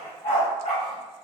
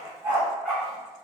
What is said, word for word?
(no speech)